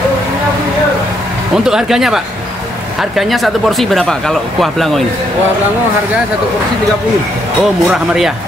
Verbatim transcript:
Untuk harganya Pak, harganya satu porsi berapa kalau kuah Blango ini? Kuah Blango harganya satu porsi tiga puluh. Oh, murah meriah.